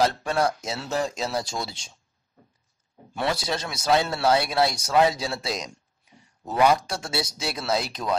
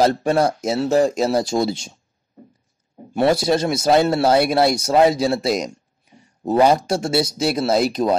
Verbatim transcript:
കൽപ്പന എന്ത് എന്ന് ചോദിച്ചു. മോശ ശേഷം ഇസ്രായേലിന്റെ നായകനായി ഇസ്രായേൽ ജനത്തെ വാഗ്ദത്ത ദേശത്തേക്ക് നയിക്കുവാൻ